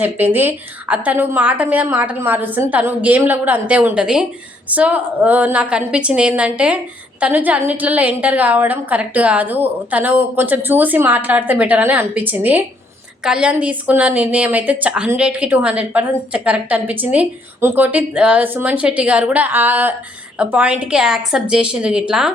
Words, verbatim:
చెప్పింది. తను మాట మీద మాటలు మారుస్తుంది. తను గేమ్లో కూడా అంతే ఉంటుంది. సో నాకు అనిపించింది ఏంటంటే తనుజ అన్నిట్లలో ఎంటర్ కావడం కరెక్ట్ కాదు. తను కొంచెం చూసి మాట్లాడితే బెటర్ అని అనిపించింది. కళ్యాణ్ తీసుకున్న నిర్ణయం అయితే హండ్రెడ్కి టూ హండ్రెడ్ పర్సెంట్ కరెక్ట్ అనిపించింది. ఇంకోటి సుమన్ శెట్టి గారు కూడా ఆ పాయింట్కి యాక్సెప్ట్ చేసింది ఇట్లా.